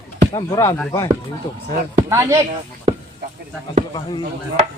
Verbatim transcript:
Tamburan, bye. Itu, saya. Nanyek.